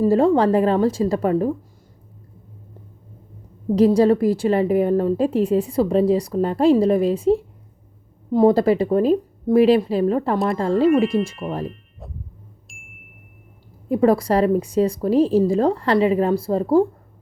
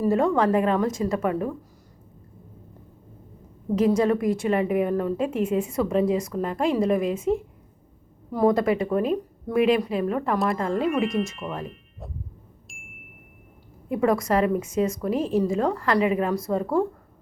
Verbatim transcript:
ఇందులో వంద గ్రాముల చింతపండు, గింజలు పీచు లాంటివి ఏమైనా ఉంటే తీసేసి శుభ్రం చేసుకున్నాక ఇందులో వేసి మూత పెట్టుకొని మీడియం ఫ్లేమ్లో టమాటాలని ఉడికించుకోవాలి. ఇప్పుడు ఒకసారి మిక్స్ చేసుకొని ఇందులో హండ్రెడ్ గ్రామ్స్ వరకు